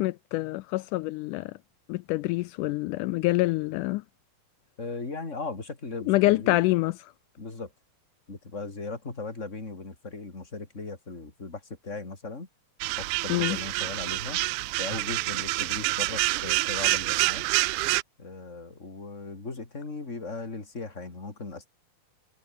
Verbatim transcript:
كانت خاصة بال بالتدريس والمجال ال آه، يعني اه بشكل بشكل مجال كبير. التعليم مثلا. بالظبط. بتبقى زيارات متبادلة بيني وبين الفريق المشارك ليا في ال- في البحث بتاعي مثلا، أو في التجربة مم. اللي أنا شغال عليها، أو جزء من التدريس بره في في بعض الجامعات. آه، وجزء تاني بيبقى للسياحة، يعني ممكن